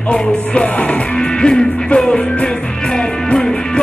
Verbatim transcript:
Oh, son, he fills his head with